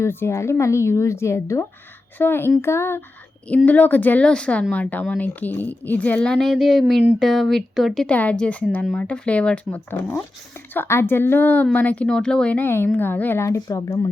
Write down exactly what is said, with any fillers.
Use చేయాలి, మళ్ళీ use చేయొద్దు. సో ఇంకా ఇందులో ఒక జెల్ వస్తుంది అనమాట మనకి. ఈ జెల్ అనేది మింట్ వీటితోటి తయారు చేసింది అనమాట, ఫ్లేవర్స్ మొత్తము. సో ఆ జెల్ మనకి నోట్లో పోయినా ఏం కాదు, ఎలాంటి ప్రాబ్లం ఉండదు.